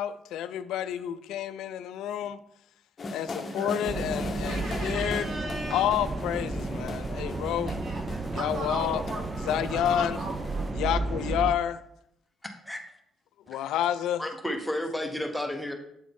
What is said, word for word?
out to everybody who came in in the room and supported and, and cheered. All praises, man. Hey, Ro, Yawal, Zion, Yakwayar, Wahaza. Real quick, for everybody get up out of here.